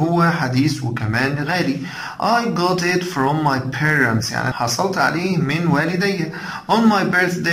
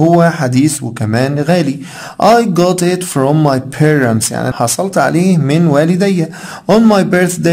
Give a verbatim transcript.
هو حديث وكمان غالي. I got it from my parents يعني حصلت عليه من والدي. On my birthday